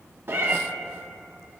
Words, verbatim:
(no speech)